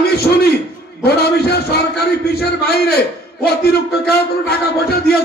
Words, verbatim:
আমি শুনি বড় বিশেষ সরকারি ফিসের বাইরে অতিরিক্ত কেউ কোনো টাকা পয়সা দিয়ে